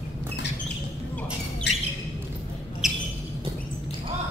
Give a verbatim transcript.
(no speech)